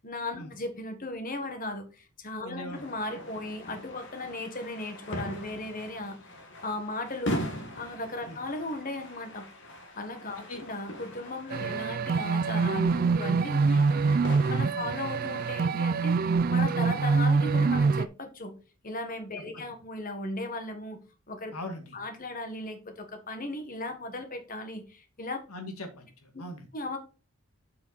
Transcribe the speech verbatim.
నాన్న చెప్పినట్టు వినేవాడు గాదు. చాలా వినేవాడు. వరకు మారిపోయి, అటు పక్కన నేచర్‌ని నేర్చుకోవడాలు, వేరే వేరే ఆహ్, ఆహ్, మాటలు ఆహ్, రకరకాలుగా ఉండేయన్నమాట. అలా అయితే కాకుండా కుటుంబంలో ఎలాంటి ఆచారాలు ఇవన్నీ మనం ఫాలో అవుతూ ఉంటే ఏంటి అంటే, మన తరతరాలకి కూడా మనం చెప్పొచ్చు. ఇలా మేము చెప్పండి. పెరిగాము, ఇలా ఉండేవాళ్ళము, ఒకరితో అవునండి. మాట్లాడాలి, లేకపోతే ఒక పనిని ఇలా మొదలుపెట్టాలి. ఇలా అన్నీ చెప్పచ్చు. అవునండి.